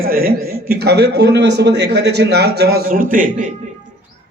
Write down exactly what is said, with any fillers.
आहे की काव्य पौर्णिमेसोबत एखाद्याची नाळ जेव्हा जुळते